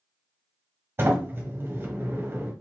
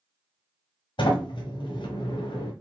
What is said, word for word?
(no speech)